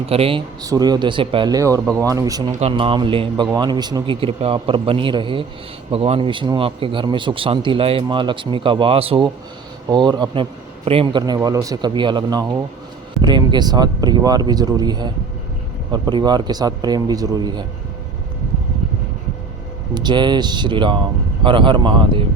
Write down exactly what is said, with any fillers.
करें सूर्योदय से पहले और भगवान विष्णु का नाम लें। भगवान विष्णु की कृपा आप पर बनी रहे। भगवान विष्णु आपके घर में सुख शांति लाए, माँ लक्ष्मी का वास हो और अपने प्रेम करने वालों से कभी अलग ना हो। प्रेम के साथ परिवार भी ज़रूरी है और परिवार के साथ प्रेम भी ज़रूरी है। जय श्री राम। हर हर महादेव।